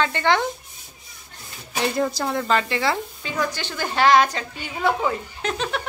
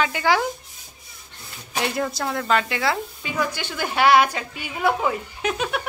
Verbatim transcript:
Birthday girl, এই যে হচ্ছে আমাদের বার্থডে গার্ল। পি হচ্ছে শুধু হ্যাঁ আছে, আর পি গুলো কই?